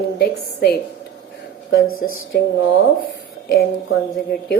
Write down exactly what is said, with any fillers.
index set consisting of n consecutive